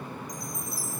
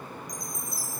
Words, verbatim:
(no speech)